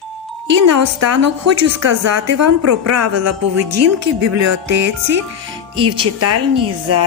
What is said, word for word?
І наостанок хочу сказати вам про правила поведінки в бібліотеці і в читальній залі.